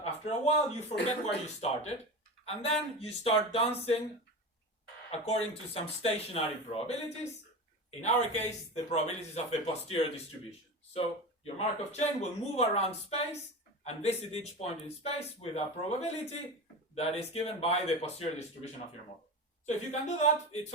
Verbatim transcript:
After a while, you forget where you started, and then you start dancing according to some stationary probabilities. In our case, the probabilities of the posterior distribution. So your Markov chain will move around space and visit each point in space with a probability that is given by the posterior distribution of your model. So if you can do that, it's